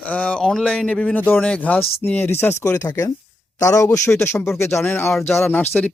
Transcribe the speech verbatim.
অনলাইনে বিভিন্ন ধরনের ঘাস নিয়ে রিসার্চ করে থাকেন, তারা অবশ্যই এটা সম্পর্কে জানেন। আর যারা নার্সারি